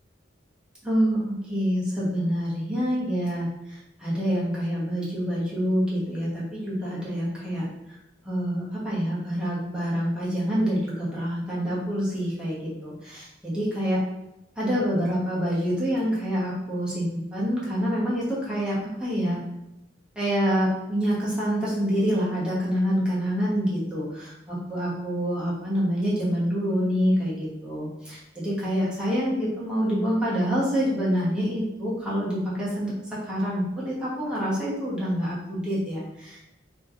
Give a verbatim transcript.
Oh, oke. Sebenarnya ya ada yang kayak baju-baju gitu ya, tapi juga ada yang kayak, eee, apa ya, barang barang pajangan dan juga peralatan dapur sih kayak gitu. Jadi kayak ada beberapa baju itu yang kayak aku simpen karena memang itu kayak apa ya, kayak punya kesan tersendiri lah, ada kenangan-kenangan gitu, waktu aku, apa namanya, zaman dulu nih, kayak gitu. Jadi kayak sayang gitu mau dibuang, padahal sebenarnya itu kalau dipakai sen sekarang pun itu aku ngerasa itu udah nggak up to date ya.